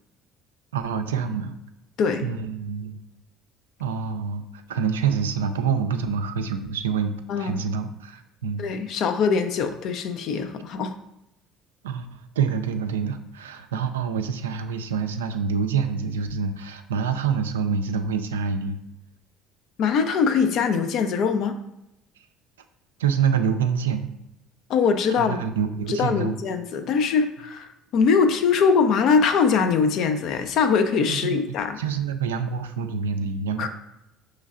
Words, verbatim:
哦，这样啊。对，嗯。哦，可能确实是吧。不过我不怎么喝酒，所以我也不太知嗯，道。嗯。对，少喝点酒对身体也很好。啊，对的，对的，对的。然后我之前还会喜欢吃那种牛腱子，就是麻辣烫的时候每次都会加一点，麻辣烫可以加牛腱子肉吗？就是那个牛根腱，哦，我知道，还有那个牛牛知道牛腱肉。腱子，但是我没有听说过麻辣烫加牛腱子哎，下回可以试一对对对，下。就是那个杨国福里面的杨